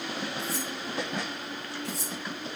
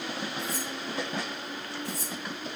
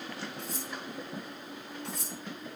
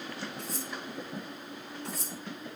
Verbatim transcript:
(no speech)